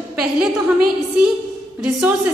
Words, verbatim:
पहले तो हमें इसी रिसोर्सेज